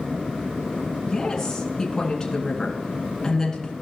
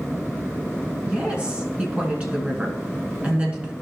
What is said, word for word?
Yes, he pointed to the river, and then to the